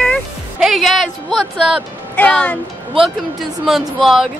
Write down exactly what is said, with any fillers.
Hey guys, what's up? And um, welcome to Simone's vlog.